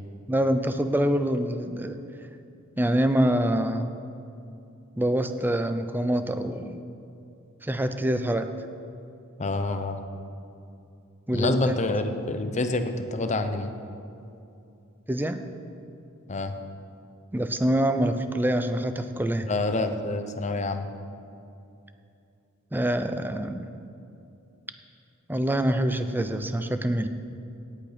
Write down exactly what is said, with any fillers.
لا ده انت خد بالك برضو ال- يعني ياما بوظت مقاومات او في حاجات كتير اتحرقت. اه. بالنسبة انت والإنتاج. الفيزياء كنت بتاخدها عند مين؟ فيزياء. اه. ده في ثانوية عامة ولا في الكلية عشان أخدتها في الكلية؟ لا لا، في ثانوية عامة. آه والله أنا ما بحبش الفيزياء بس أنا مش فاكر مين.